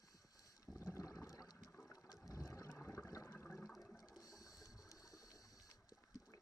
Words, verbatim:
(no speech)